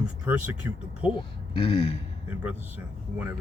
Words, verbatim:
persecute the poor. Mm. And brothers, whenever